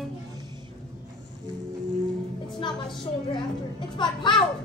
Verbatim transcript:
It's not my shoulder after, it's my power.